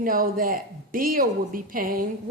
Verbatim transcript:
know that Bill would be paying